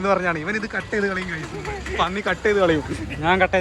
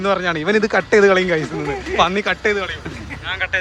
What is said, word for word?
എന്ന് പറഞ്ഞാണ് ഇവൻ ഇത് കട്ട് ചെയ്ത് കളയും കഴിക്കുന്നത്. പന്നി കട്ട് ചെയ്ത് കളയും. ഞാൻ കട്ട്